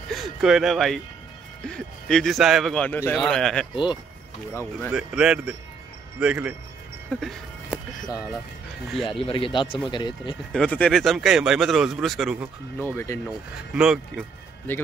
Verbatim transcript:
कोई ना भाई जी साहब भगवान साहब बनाया है ओ पूरा हूं मैं रेड दे देख ले साला बिहारी वर्गे दांत चमक रहे थे वो तो तेरे चमके हैं भाई मैं तो रोज ब्रश करूंगा नो बेटे नो नो क्यों